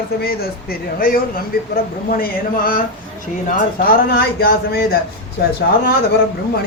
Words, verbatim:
समेत स्थिरनयोर नंबि पर ब्रह्मणे नमः श्रीनाथ सारनायिका समेत सारनाथ पर ब्रह्मणे